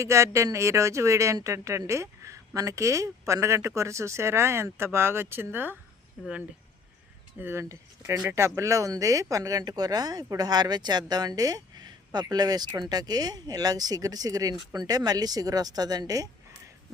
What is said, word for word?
Garden ఈరోజు video ఏంటంటే అండి, మనకి పొన్నగంటి కూర చూసారా ఎంత బాగా వచ్చిందో. ఇదిగోండి ఇదిగోండి రెండు టబ్బుల్లో ఉంది పొన్నగంటి కూర. ఇప్పుడు హార్వెస్ట్ చేద్దామండి పప్పులో వేసుకుంటాకి. ఇలాగ సిగురు సిగురు ఇంపుకుంటే మళ్ళీ సిగురు వస్తుందండి.